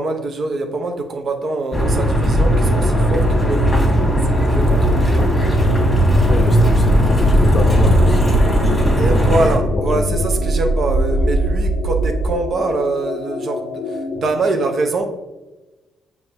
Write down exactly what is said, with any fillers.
Il y a pas mal de, il y a pas mal de combattants dans sa division qui sont aussi forts que lui. Voilà, voilà c'est ça ce que j'aime pas. Mais lui, côté combat, là, genre, Dana, il a raison.